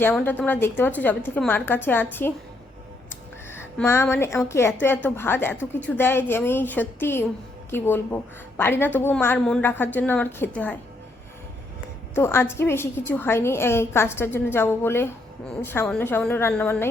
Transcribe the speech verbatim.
যেমনটা তোমরা দেখতে পাচ্ছ, যবে থেকে মার কাছে আছি, মা মানে আমাকে এত এত ভাত এত কিছু দেয় যে আমি সত্যি কি বলবো পারি না, তবুও মার মন রাখার জন্য আমার খেতে হয়। তো আজকে বেশি কিছু হয়নি, এই কাজটার জন্য যাব বলে সামান্য সামান্য রান্নাবান্নাই